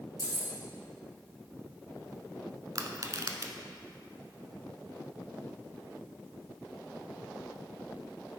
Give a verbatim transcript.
(no speech)